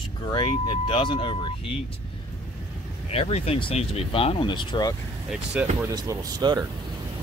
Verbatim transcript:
It's great. It doesn't overheat. Everything seems to be fine on this truck except for this little stutter.